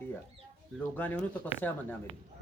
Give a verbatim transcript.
ਲੋਕਾਂ ਨੇ ਉਹਨੂੰ ਤਪੱਸਿਆ ਮੰਨਿਆ ਮੇਰੀ।